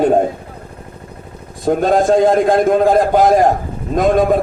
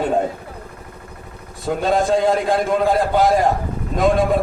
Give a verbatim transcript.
सुंदर अशा या ठिकाणी दोन गाड्या पाहिल्या. नऊ नंबर